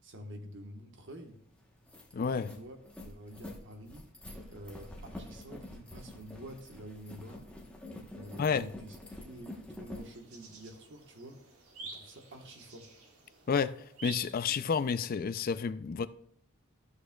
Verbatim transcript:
c'est un mec de Montreuil. Ouais. Moi, un gars de Paris, euh, artiste, qui passe en boîte là où on va. Euh, ouais. Trop choqué hier soir, tu vois. Je trouve ça archi fort. Ouais, mais c'est archi fort, mais c'est, ça fait